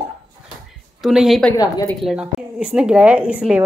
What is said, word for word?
तूने यहीं पर गिरा दिया, देख लेना। इसने गिराया इस लेवल